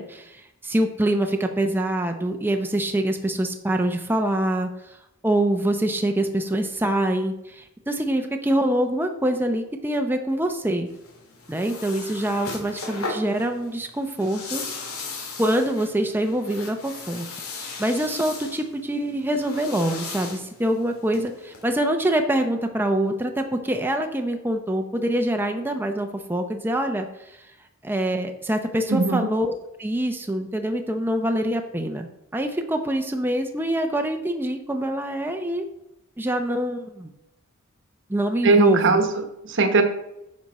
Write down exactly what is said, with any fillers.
Se o clima fica pesado, e aí você chega e as pessoas param de falar, ou você chega e as pessoas saem. Então, significa que rolou alguma coisa ali que tem a ver com você, né? Então, isso já automaticamente gera um desconforto quando você está envolvido na fofoca. Mas eu sou do tipo de resolver logo, sabe? Se tem alguma coisa... Mas eu não tirei pergunta para outra, até porque ela que me contou poderia gerar ainda mais uma fofoca, dizer, olha, é, certa pessoa uhum. falou sobre isso, entendeu? Então não valeria a pena. Aí ficou por isso mesmo e agora eu entendi como ela é e já não, não me envolvo. No caso, sem ter